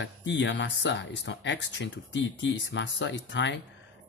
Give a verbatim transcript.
T uh, massa is not x change to t. T is massa, is time,